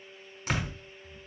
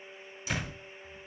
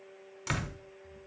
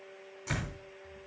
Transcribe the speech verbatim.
(no speech)